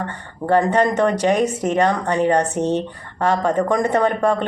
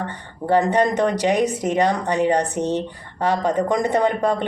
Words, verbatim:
గంధంతో జై శ్రీరామ్ అని రాసి ఆ పదకొండు తమలపాకులు